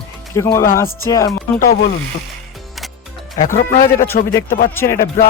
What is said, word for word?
কিরকম ভাবে হাসছে আর নামটাও বলুন। এখন আপনারা যেটা ছবি দেখতে পাচ্ছেন এটা